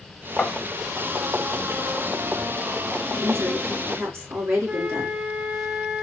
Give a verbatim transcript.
Majority have already been done.